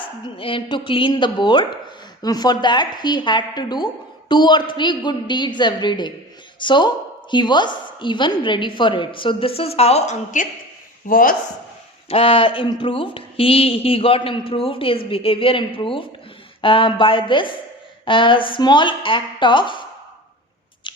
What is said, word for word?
uh, to clean the boat. For that he had to do two or three good deeds every day. So he was even ready for it. So this is how Ankit was uh, improved. He, he got improved, his behavior improved uh, by this uh, small act of